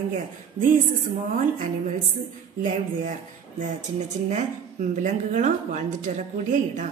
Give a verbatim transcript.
These small animals lived there. The சின்ன சின்ன விலங்குகளும் வாழ்ந்துட்டு வரக்கூடிய இடம்.